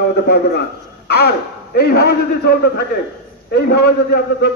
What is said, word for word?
পারবো না। আর এইভাবে যদি চলতে থাকে, এইভাবে যদি আপনাদের